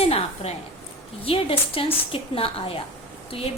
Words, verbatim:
नाप रहे हैं, ये डिस्टेंस कितना आया, तो ये